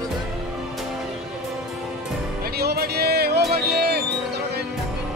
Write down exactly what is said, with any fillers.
बढ़िए ओ बढ़िए ओ बढ़िए